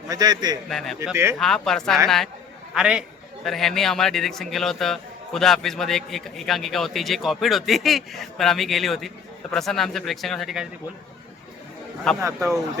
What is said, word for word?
मजा येते नाही नाही हा परसान नाही. अरे तर ह्यांनी आम्हाला डिरेक्शन केलं होतं. खुदा ऑफिसमध्ये एक एक एकांकिका होती जी कॉपीड होती पण आम्ही केली होती. तर प्रसन्न आमच्या प्रेक्षकांसाठी काय ते बोल. आता